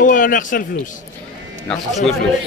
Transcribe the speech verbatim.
هو ناقص الفلوس ناقص شويه فلوس